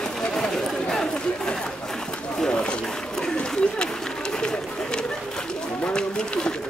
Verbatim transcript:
お前はもっと出てた。